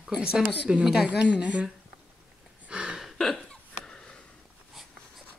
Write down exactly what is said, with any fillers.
samas midagi on.